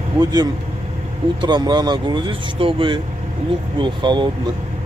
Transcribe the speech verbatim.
Будем утром рано грузить, чтобы лук был холодный.